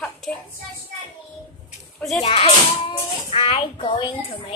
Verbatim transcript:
Okay. Yay, I going to make